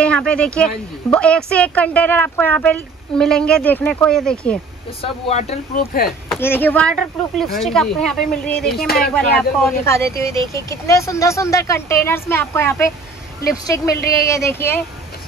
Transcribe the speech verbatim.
यहाँ पे देखिए एक से एक कंटेनर आपको यहाँ पे मिलेंगे देखने को। ये देखिए तो सब वाटर प्रूफ है। ये देखिए वाटर प्रूफ लिपस्टिक आपको यहाँ पे मिल रही है। देखिए मैं एक बार आपको और दिखा देती हुई, देखिए कितने सुंदर सुंदर कंटेनर्स में आपको यहाँ पे लिपस्टिक मिल रही है। ये देखिए